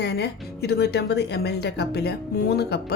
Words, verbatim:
ഞാൻ ഇരുന്നൂറ്റമ്പത് എം എല്ലിൻ്റെ കപ്പിൽ മൂന്ന് കപ്പ്